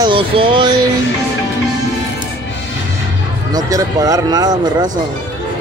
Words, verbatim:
Hoy no quiere pagar nada, mi raza.